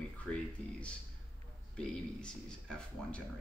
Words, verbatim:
We create these babies, these F one generations.